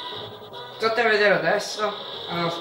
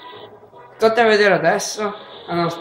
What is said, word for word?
Sto a vedere adesso.